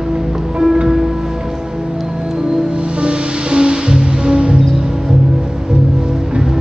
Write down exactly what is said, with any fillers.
(no speech)